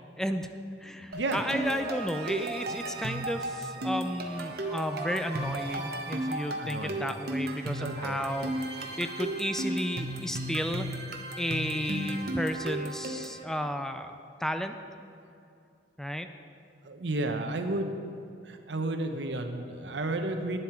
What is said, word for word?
And Yeah. I, I don't know. I- It's it's kind of um uh, very annoying if you think it that way because of how it could easily steal a person's uh talent, right? Yeah, I would I would agree on I would agree